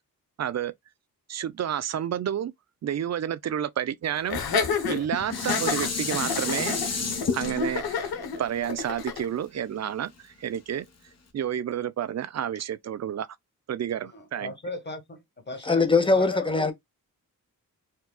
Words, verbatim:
അത് ശുദ്ധ അസംബന്ധവും ദൈവവചനത്തിലുള്ള പരിജ്ഞാനം ഇല്ലാത്ത ഒരു വ്യക്തിക്ക് മാത്രമേ അങ്ങനെ പറയാൻ സാധിക്കുകയുള്ളൂ എന്നാണ് എനിക്ക് ജോയി ബ്രദർ പറഞ്ഞ ആ വിഷയത്തോടുള്ള പ്രതികരണം. Thank you. അല്ല ജോഷ, ഒരു സെക്കൻഡ്, ഞാൻ